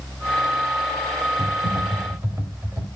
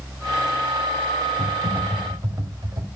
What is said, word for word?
(no speech)